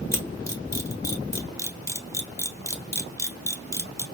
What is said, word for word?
(no speech)